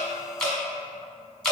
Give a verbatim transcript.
(no speech)